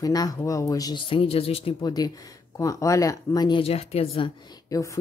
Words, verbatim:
Fui na rua hoje, sem Jesus tem poder. Com a, olha, mania de artesã. Eu fui